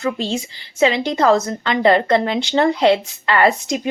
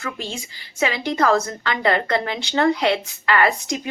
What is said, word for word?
rupees seventy thousand under conventional heads as stipulated